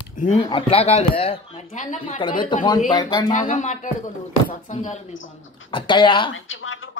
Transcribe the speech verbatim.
అట్లా కాదే ఇక్కడ పెట్టి ఫోన్ పెడతాను మాట్లాడుకోదు సత్సంగాలు నీకు అక్కయ్య